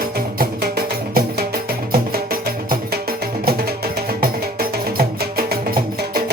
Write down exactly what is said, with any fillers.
(no speech)